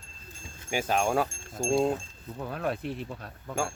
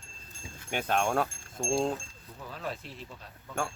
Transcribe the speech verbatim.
แม่สาวเนาะสูงประมาณร้อยสี่สิบครับเนาะ